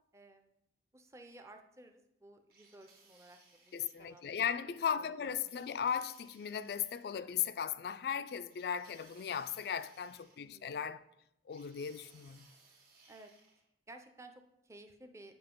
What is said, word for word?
eee, bu sayıyı arttırırız. Bu yüz ölçümü olarak da bu Kesinlikle. çıkaran Yani bir kahve parasına bir ağaç dikimine destek olabilsek aslında herkes birer kere bunu yapsa gerçekten çok büyük Hı hı. şeyler olur diye düşünüyorum. Evet, gerçekten çok keyifli bir